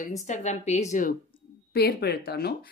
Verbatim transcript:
Instagram page పేరు పెడతాను.